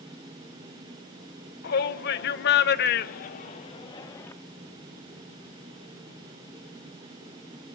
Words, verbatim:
Hold the humanities.